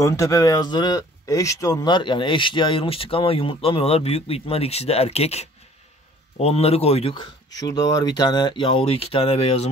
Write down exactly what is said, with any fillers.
Ön tepe beyazları eşti onlar. Yani eş diye ayırmıştık ama yumurtlamıyorlar. Büyük bir ihtimal ikisi de erkek. Onları koyduk. Şurada var bir tane yavru, iki tane beyazım.